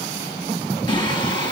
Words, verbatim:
(no speech)